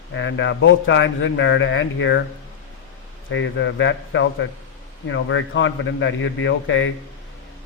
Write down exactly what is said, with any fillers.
And uh, both times in Merida and here, say the vet felt that, you know, very confident that he would be okay